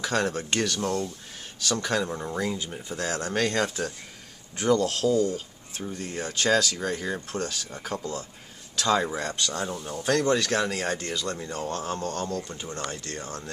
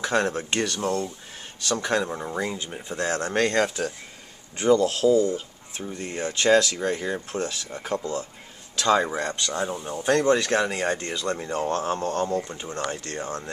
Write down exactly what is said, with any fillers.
kind of a gizmo, some kind of an arrangement for that. I may have to drill a hole through the uh, chassis right here and put a, a couple of tie wraps. I don't know. If anybody's got any ideas, let me know. I'm, I'm open to an idea on that.